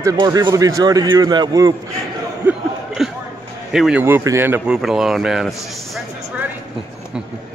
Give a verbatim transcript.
More people to be joining you in that whoop. Hey, when you whoop and you end up whooping alone, man. It's